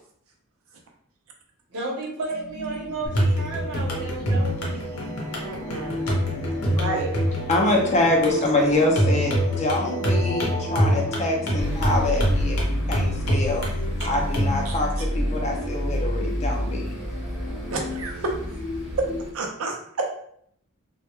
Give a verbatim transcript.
Don't be putting me on emoji time out, don't. Right. I'm gonna tag what somebody else said. Don't be trying to text and holler at me if you can't spell. I do not talk to people that's illiterate. Don't be.